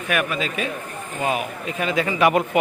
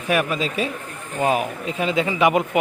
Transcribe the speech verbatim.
হ্যাঁ আপনাদেরকে ওয়াও এখানে দেখেন ডাবল